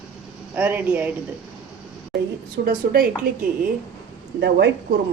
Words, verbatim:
Ready ஆகிடுது. சுட சுட இட்லிக்கு இந்த ஒயிட் குருமா